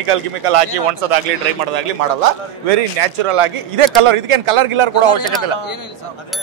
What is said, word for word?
Chemical ಗಿಮಿಕಲ್ ಹಾಕಿ ಒಣಸೋದಾಗ್ಲಿ dry ಮಾಡೋದಾಗ್ಲಿ ಮಾಡಲ್ಲ. Very natural ಆಗಿ ಇದೇ ಕಲರ್. ಇದಕ್ಕೇನು ಕಲರ್ ಗಿಲ್ಲರ್ ಕೊಡೋ ಅವಶ್ಯಕತೆ ಇಲ್ಲ.